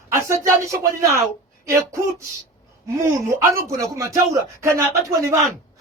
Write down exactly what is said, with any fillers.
asajjani chokwa ninawo ekuti munu anogona kumataura kana abatwa ne bantu